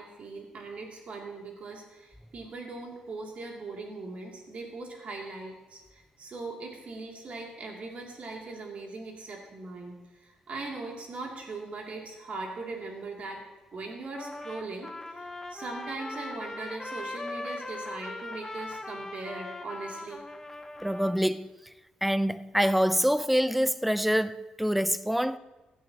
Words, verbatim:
I feel, and it's fun because people don't post their boring moments, they post highlights. So it feels like everyone's life is amazing except mine. I know it's not true, but it's hard to remember that when you are scrolling. Sometimes I wonder if social media is designed to make us compare, honestly. Probably. And I also feel this pressure to respond